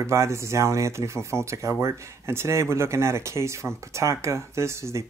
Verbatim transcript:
Everybody, this is Alan Anthony from Phone Tech at Work, and today we're looking at a case from Pitaka. This is the